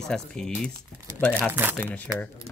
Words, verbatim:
It says peace, but it has no signature.